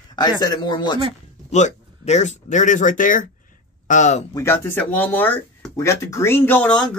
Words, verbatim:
I yeah. said it more than once. Look, there's there it is right there. Uh, we got this at Walmart. We got the green going on.